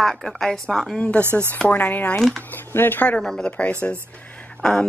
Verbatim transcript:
pack of Ice Mountain. This is four ninety-nine. I'm going to try to remember the prices. Um,